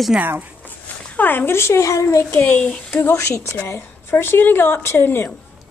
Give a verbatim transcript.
Now, hi, I'm going to show you how to make a Google Sheet today. First, you're going to go up to New.